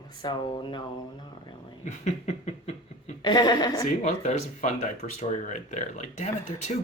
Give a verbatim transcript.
So, no, not really. See, well, there's a fun diaper story right there. Like, damn it, they're too